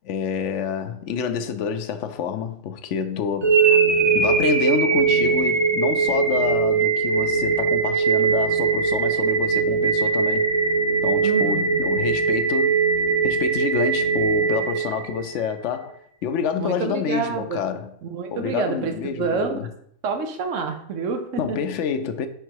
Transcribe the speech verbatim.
é, engrandecedoras de certa forma, porque eu tô, tô aprendendo contigo e não só da, do que você tá compartilhando da sua profissão, mas sobre você como pessoa também. Então, tipo, Uhum. eu respeito, respeito gigante por, pela profissional que você é, tá? E obrigado pela Muito ajuda mesmo, obrigada. cara. Muito Obrigado obrigada. mesmo, Precisando, é brother. só me chamar, viu? Não, perfeito, perfeito.